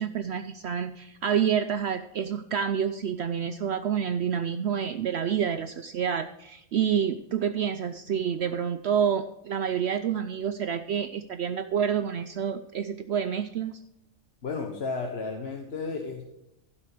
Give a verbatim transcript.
muchas personas que están abiertas a esos cambios y también eso va como en el dinamismo de, de la vida, de la sociedad. ¿Y tú qué piensas? Si de pronto la mayoría de tus amigos, ¿será que estarían de acuerdo con eso, ese tipo de mezclas? Bueno, o sea, realmente